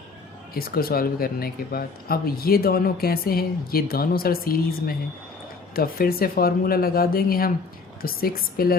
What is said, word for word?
इसको सॉल्व करने के बाद अब ये दोनों कैसे हैं, ये दोनों सर सीरीज़ में हैं, तो अब फिर से फार्मूला लगा देंगे हम। तो सिक्स प्लस